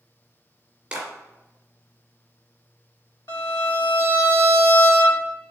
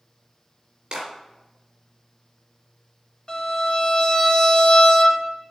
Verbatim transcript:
(no speech)